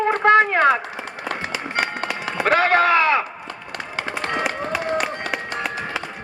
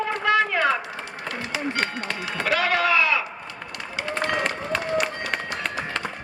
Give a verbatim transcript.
Urbaniak! Brawa!